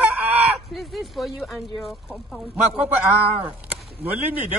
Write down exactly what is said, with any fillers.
Please, this is for you and your compound. My compound, ah, no limit.